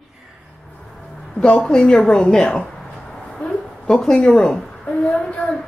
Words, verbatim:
Go clean your room now. Hmm? Go clean your room. I'm never done.